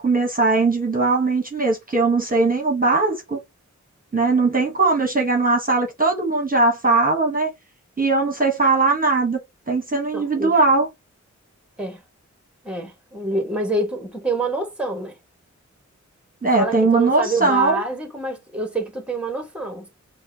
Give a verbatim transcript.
começar individualmente mesmo, porque eu não sei nem o básico, né? Não tem como eu chegar numa sala que todo mundo já fala, né? E eu não sei falar nada. Tem que ser no Não, e- individual. é, é. Ele- Mas aí tu, tu tem uma noção, né? Tu É, fala que tem tu uma não sabe o noção. básico, mas eu sei que tu tem uma noção.